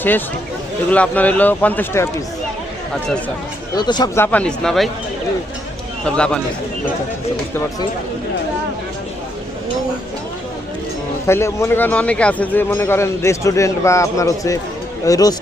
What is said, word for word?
শেষ এগুলো আপনার হলো পঞ্চাশ টাকা পিস। আচ্ছা আচ্ছা, এগুলো তো সব জাপানিজ না ভাই? সব জাপানিজ। আচ্ছা আচ্ছা, বুঝতে পারছি। তাহলে মনে করেন অনেকে আছে যে মনে করেন রেস্টুরেন্ট বা আপনার হচ্ছে ওই রোজ